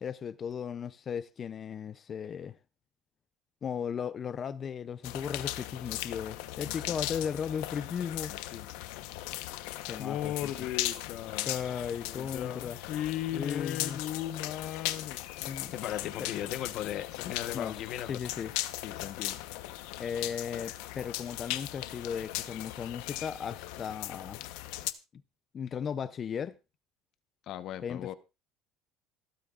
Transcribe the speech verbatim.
era sobre todo, no sé si sabes quién es, eh, como lo- los rap de los antiguos rap de friquismo, tío. Épica batalla del rap del friquismo. Sí. Qué majo, tío. Mordecai Ay, contra. inhumano. Sepárate, porque yo tengo el poder. Mira, de No, Jimena, sí, sí, sí, sí, tranquilo. Eh, pero como tal nunca he sido de escuchar mucha música hasta entrando a bachiller. Ah, guay, Ahí pues empe- vos.